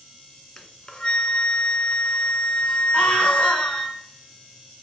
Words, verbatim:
(no speech)